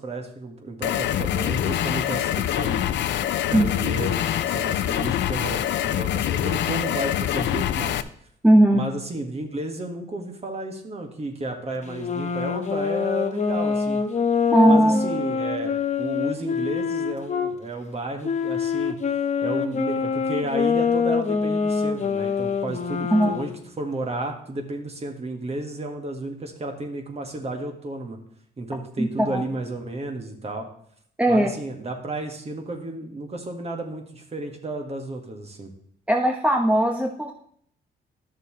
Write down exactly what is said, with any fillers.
praias ficam em praias de comunicação. Uhum. Mas assim, de inglês eu nunca ouvi falar isso não, que, que a praia mais limpa é uma praia legal, assim. Mas assim, é, os ingleses é o, é o bairro, assim, é, o, é porque a ilha toda ela depende do centro, né? Então quase tudo, que, onde que tu for morar, tu depende do centro. O ingleses é uma das únicas que ela tem meio que uma cidade autônoma. Então tu tem tudo ali mais ou menos e tal. É. Mas assim, da praia em si eu nunca vi, nunca soube nada muito diferente da, das outras, assim. Ela é famosa por